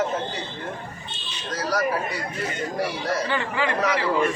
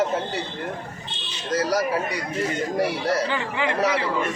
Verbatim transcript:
கண்டித்து இதையெல்லாம் கண்டித்து சென்னையில் தமிழ்நாடு